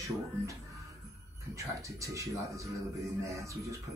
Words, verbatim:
shortened, contracted tissue, like there's a little bit in there. So we just put